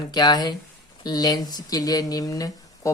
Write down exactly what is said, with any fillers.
क्या है? लेंस के लिए निम्न